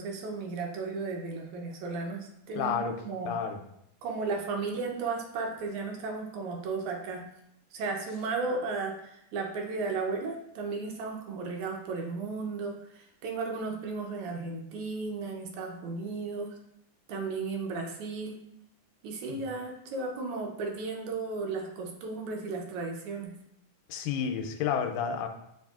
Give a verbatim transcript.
proceso migratorio de, de los venezolanos. Tenemos Claro, como, claro. como la familia en todas partes, ya no estamos como todos acá. O sea, sumado a la pérdida de la abuela, también estamos como regados por el mundo. Tengo algunos primos en Argentina, en Estados Unidos, también en Brasil. Y sí, ya se va como perdiendo las costumbres y las tradiciones. Sí, es que la verdad.